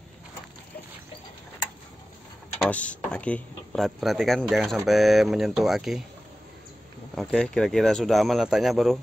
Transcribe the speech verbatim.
Awas aki, perhatikan jangan sampai menyentuh aki. Oke, kira-kira sudah aman letaknya, baru